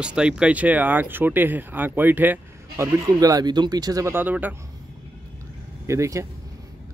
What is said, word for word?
उस टाइप का ही है, आँख छोटे हैं, आँख वाइट है और बिल्कुल गुलाबी। तुम पीछे से बता दो बेटा, ये देखिए